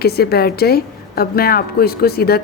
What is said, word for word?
कैसे बैठ जाए। अब मैं आपको इसको सीधा